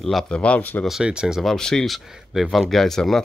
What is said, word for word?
lap the valves, let us say, change the valve seals, the valve guides are not